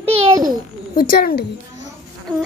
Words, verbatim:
उच्चारण